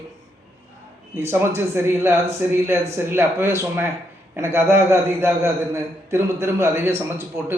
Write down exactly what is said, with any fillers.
நீ சமைச்சது சரியில்லை, அது சரியில்லை, அது சரியில்லை, அப்போவே சொன்னேன் எனக்கு அதாகாது இதாகாதுன்னு திரும்ப திரும்ப அதையே சமைச்சு போட்டு